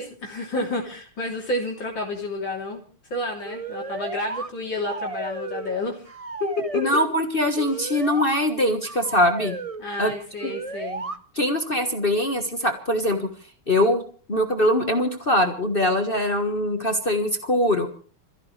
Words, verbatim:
Mas vocês não trocavam de lugar, não? Sei lá, né? Ela tava grávida, tu ia lá trabalhar no lugar dela. Não, porque a gente não é idêntica, sabe? Ah, Eu- sei, sei. Quem nos conhece bem, assim, sabe? Por exemplo, eu, meu cabelo é muito claro, o dela já era um castanho escuro.